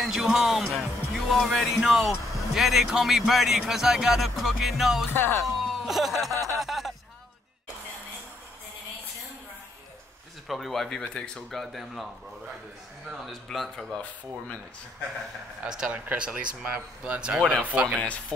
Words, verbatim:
Send you home. Damn. You already know. Yeah, they call me Birdie because I got a crooked nose. This is probably why Viva takes so goddamn long, bro. Look at this. He's been on this blunt for about four minutes. I was telling Chris, at least my blunts are more than four minutes.